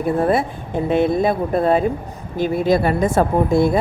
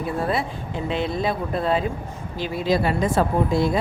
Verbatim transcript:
എൻ്റെ എല്ലാ കൂട്ടുകാരും ഈ വീഡിയോ കണ്ട് സപ്പോർട്ട് ചെയ്യുക.